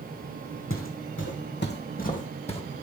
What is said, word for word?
(no speech)